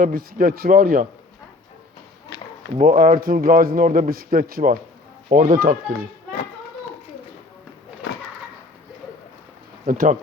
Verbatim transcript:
Bisikletçi var ya. Bu Ertuğrul Gazi'nin orada bisikletçi var. Orada taktırıyor. Tak.